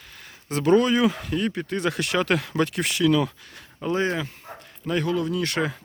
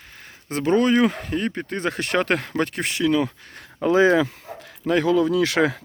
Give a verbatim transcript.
зброю і піти захищати батьківщину. Але найголовніше